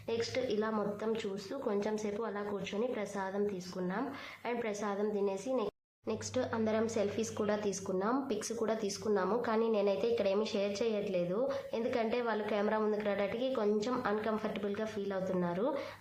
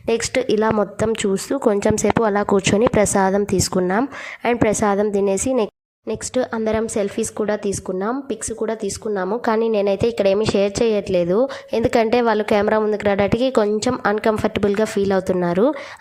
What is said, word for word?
Next ఇలా మొత్తం చూస్తూ కొంచెం సేపు అలా కూర్చొని ప్రసాదం తీసుకున్నాం. అండ్ ప్రసాదం తినేసి నెక్స్ట్ నెక్స్ట్ అందరం సెల్ఫీస్ కూడా తీసుకున్నాం, పిక్స్ కూడా తీసుకున్నాము. కానీ నేనైతే ఇక్కడ ఏమీ షేర్ చేయట్లేదు, ఎందుకంటే వాళ్ళు కెమెరా ముందుకు రావడానికి కొంచెం అన్కంఫర్టబుల్గా ఫీల్ అవుతున్నారు.